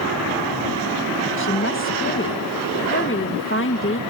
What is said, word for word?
She must hurry. Hurry and find David.